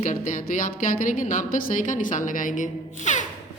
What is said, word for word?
करते हैं, तो ये आप क्या करेंगे, नाम पर सही का निशान लगाएंगे।